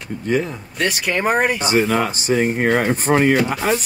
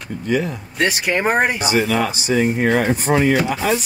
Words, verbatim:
Yeah. This came already? Is it not sitting here right in front of your eyes?